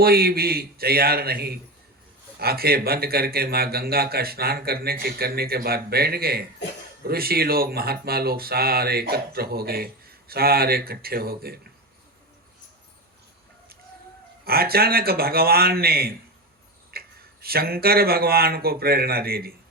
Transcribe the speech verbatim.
कोई भी तैयार नहीं। आंखें बंद करके माँ गंगा का स्नान करने के करने के बाद बैठ गए। ऋषि लोग, महात्मा लोग सारे एकत्र हो गए, सारे इकट्ठे हो गए। अचानक भगवान ने शंकर भगवान को प्रेरणा दे दी।